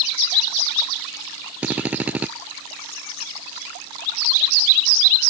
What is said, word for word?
(no speech)